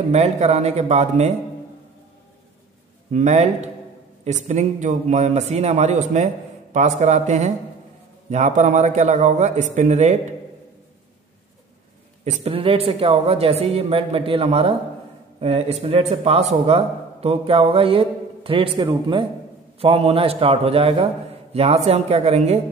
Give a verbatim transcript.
Melt कराने के बाद में मेल्ट स्पिनिंग जो मशीन है हमारी उसमें पास कराते हैं। यहाँ पर हमारा क्या लगा होगा, स्पिन रेट। स्पिन रेट से क्या होगा, जैसे ही ये मेल्ट मटेरियल हमारा स्पिन रेट से पास होगा तो क्या होगा, ये थ्रेड्स के रूप में फॉर्म होना स्टार्ट हो जाएगा। यहाँ से हम क्या करेंगे,